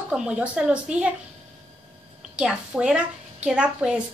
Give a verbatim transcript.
como yo se los dije, que afuera queda pues